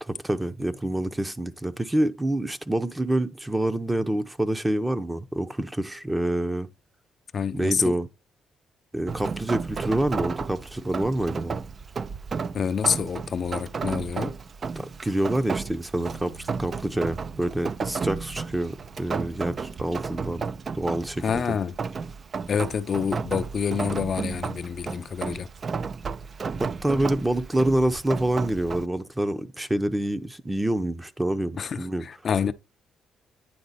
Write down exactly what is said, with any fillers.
Tabii tabii yapılmalı kesinlikle. Peki bu işte Balıklı Göl civarında ya da Urfa'da şey var mı? O kültür e, Ay, neydi nasıl? o? E, kaplıca kültürü var mı? Orada kaplıcalar var mı acaba? Ee, nasıl o tam olarak ne oluyor? Ta- Giriyorlar ya işte insanlar kaplı, kaplıcaya. Böyle sıcak su çıkıyor e, yer altından doğal şekilde. Ha, evet evet, o Balıklı Göl'ün orada var yani benim bildiğim kadarıyla. Hatta böyle balıkların arasına falan giriyorlar. Balıklar bir şeyleri yi- yiyor muymuş, ne yapıyormuş bilmiyorum. Aynen.